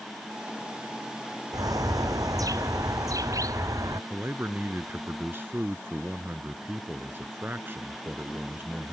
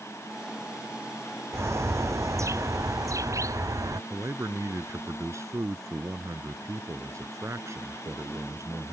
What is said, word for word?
The labor needed to produce food for one hundred people is a fraction of what it was one